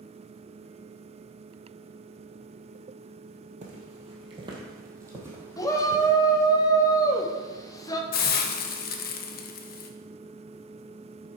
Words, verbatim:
(no speech)